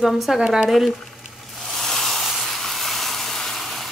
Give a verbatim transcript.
Vamos a agarrar el